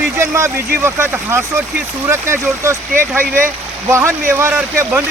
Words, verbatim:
રિજનમાં બીજી વખત હાંસોદથી સુરતને જોડતો સ્ટેટ હાઈવે વાહન વ્યવહાર અર્થે બંધ